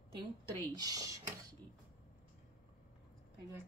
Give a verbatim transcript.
Tenho três aqui. Vou pegar